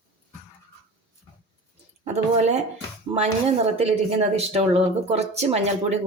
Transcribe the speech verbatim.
അതുപോലെ മഞ്ഞ നിറത്തിലിരിക്കുന്നത് ഇഷ്ടമുള്ളവർക്ക് കുറച്ച് മഞ്ഞൾപ്പൊടി